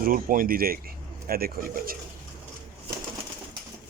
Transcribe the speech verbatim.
ਜ਼ਰੂਰ ਪਹੁੰਚਦੀ ਰਹੇਗੀ। ਇਹ ਦੇਖੋ ਜੀ ਬੱਚੇ।